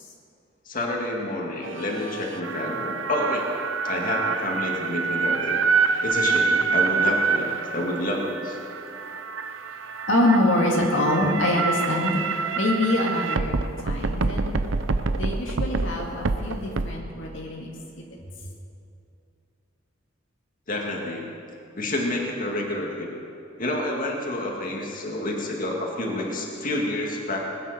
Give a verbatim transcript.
Saturday morning, let me check my calendar. Oh, wait, I have a family commitment that day. It's a shame. I would have to. I would love this. Oh, no worries at all. I understand. Maybe another time. Then they usually have a few different rotating exhibits. Definitely. We should make it a regular thing. You know, I went through a phase uh, weeks ago, a few weeks, few years back,